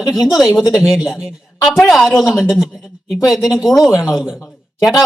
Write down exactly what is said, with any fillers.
ഹിന്ദു ദൈവത്തിന്റെ പേരിലാണ്. അപ്പോഴും ആരും ഒന്നും മിണ്ടുന്നില്ല. ഇപ്പൊ എന്തിനും കുളു വേണമല്ലോ ചേട്ടാ.